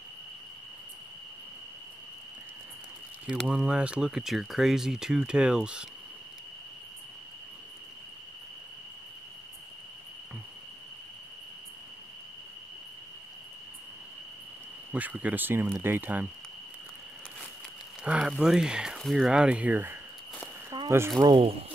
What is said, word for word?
Get one last look at your crazy two tails. Wish we could have seen him in the daytime. Alright, buddy, we are out of here. Let's roll.